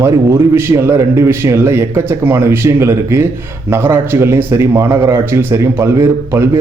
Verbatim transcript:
மாதிரி ஒரு விஷயம் இல்லை, ரெண்டு விஷயம் இல்லை, எக்கச்சக்கமான விஷயங்கள் இருக்குது. நகராட்சிகள்லையும் சரி, மாநகராட்சிகள் சரியும் பல்வேறு பல்வேறு